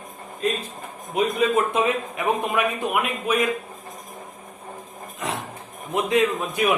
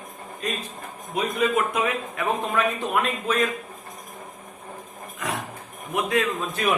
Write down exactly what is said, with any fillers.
এই বইগুলো পড়তে হবে এবং তোমরা কিন্তু অনেক বইয়ের মধ্যে যেও